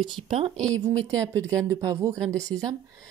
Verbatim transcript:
petits pains et vous mettez un peu de graines de pavot, graines de sésame